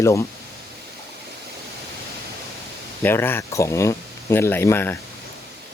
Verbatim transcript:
ล้มแล้วรากของเงินไหลมา